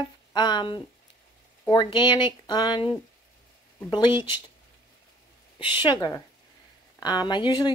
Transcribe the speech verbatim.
um, organic, unbleached sugar. Um, I usually